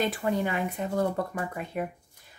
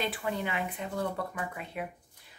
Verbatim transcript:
Day twenty-nine, because I have a little bookmark right here.